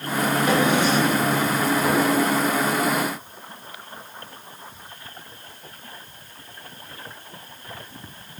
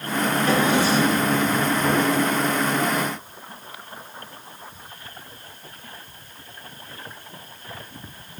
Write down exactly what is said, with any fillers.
(no speech)